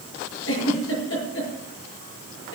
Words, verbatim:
(no speech)